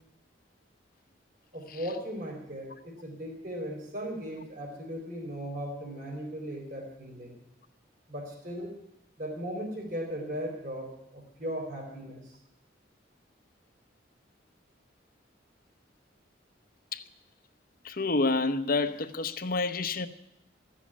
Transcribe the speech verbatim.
of what you might get. It's addictive, and some games absolutely know how to manipulate that feeling. But still, that moment you get a rare drop of pure happiness. True, and that the customization